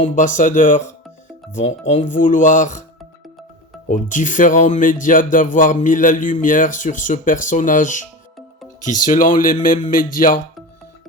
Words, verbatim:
ambassadeurs vont en vouloir aux différents médias d'avoir mis la lumière sur ce personnage qui, selon les mêmes médias,